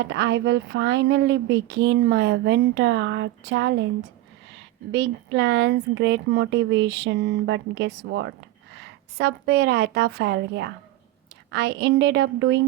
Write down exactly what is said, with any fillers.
that I will finally begin my winter arc challenge. Big plans, great motivation, but guess what? सब पे रायता फैल गया. I ended up doing